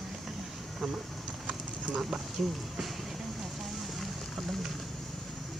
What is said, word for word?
Ama ama bạc chứ.